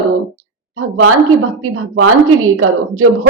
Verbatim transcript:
भगवान की भक्ति भगवान के लिए करो, जो बहुत